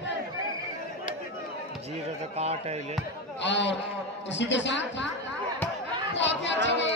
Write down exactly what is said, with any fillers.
जी रजा काट है और इसी के साथ